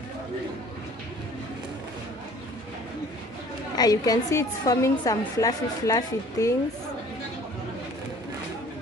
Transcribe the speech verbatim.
Yeah, you can see it's forming some fluffy fluffy things.